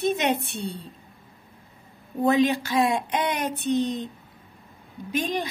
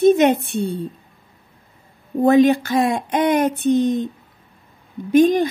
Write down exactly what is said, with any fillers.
أساتذتي ولقاءاتي بالخير.